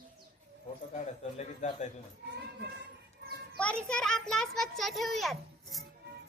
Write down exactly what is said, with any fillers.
Photo काढा तर लगेच जाताय तुम्ही. परिसर आपला स्वच्छ ठेवूयात.